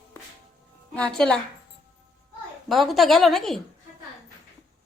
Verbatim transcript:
না চেলা বাবা কোথায় গেল নাকি?